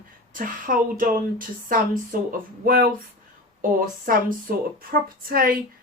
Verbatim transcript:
to hold on to some sort of wealth or some sort of property.